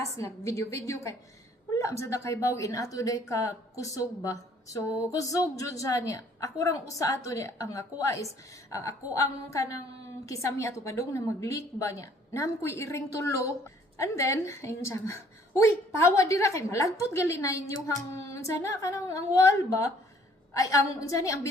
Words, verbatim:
as nag video-video kay wala sa kay bawg in ato day ka kusog ba. So kusog jud siya niya. Ako rang usa ato niya ang ako is uh, ako ang kanang kisami ato padung na mag-leak ba niya. Nam koy iring tulo. And then ayun siya nga. Uy, pahawa dira kay malagpot gali na inyong sana kanang ang wall ba. Ay ang unsa ni ang